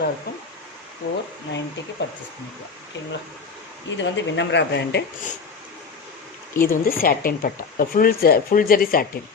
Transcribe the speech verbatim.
இருக்கும். Four நைன்ட்டிக்கு purchase பண்ணிக்கலாம். ஓகேங்களா. இது வந்து வினம்ரா பிராண்டு. இது வந்து சாட்டின் பட்டா, ஃபுல் ஃபுல் ஜரி சாட்டின்.